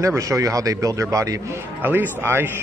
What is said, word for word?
never show you how they build their body. At least I